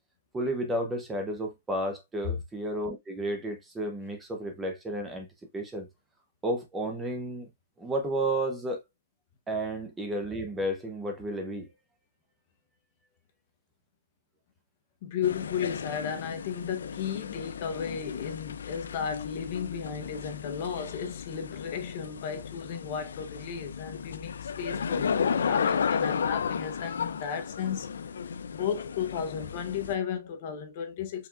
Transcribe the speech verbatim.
fully without the shadows of past uh, fear of regret. It's a mix of reflection and anticipation of honoring what was and eagerly embarrassing what will be. Beautifully said, and I think the key takeaway in is that leaving behind isn't a loss; it's liberation by choosing what to release, and we make space for growth, connection, and happiness. And in that sense, both two thousand twenty-five and two thousand twenty-six